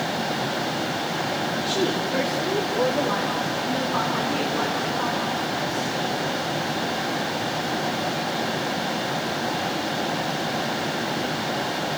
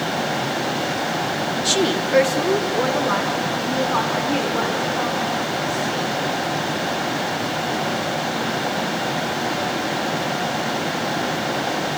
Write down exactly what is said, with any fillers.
G. Person or the one.